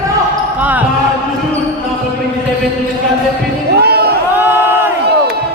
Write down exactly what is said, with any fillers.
Langsung twenty-seven tuliskan